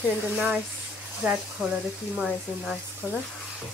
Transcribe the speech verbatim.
And a nice red color. The Klima is a nice color.